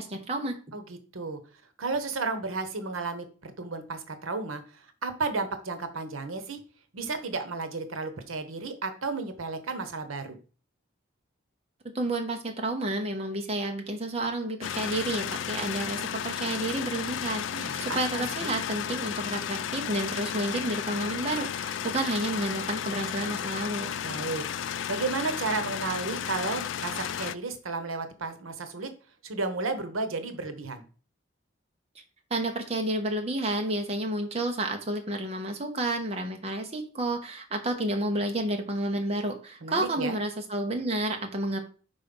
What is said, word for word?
pasca trauma. Oh gitu. Kalau seseorang berhasil mengalami pertumbuhan pasca trauma, apa dampak jangka panjangnya sih? Bisa tidak malah jadi terlalu percaya diri atau menyepelekan masalah baru? Pertumbuhan pasca trauma memang bisa ya bikin seseorang lebih percaya diri, tapi ada resiko percaya diri berlebihan. Supaya tetap sehat, penting untuk reflektif dan terus belajar dari pengalaman baru, bukan hanya mengandalkan keberhasilan masa lalu. Baik. Bagaimana cara mengenali kalau rasa percaya diri setelah melewati pas- masa sulit sudah mulai berubah jadi berlebihan? Tanda percaya diri berlebihan biasanya muncul saat sulit menerima masukan, meremehkan resiko, atau tidak mau belajar dari pengalaman baru. Kalau Menarik kamu ya. merasa selalu benar atau menganggap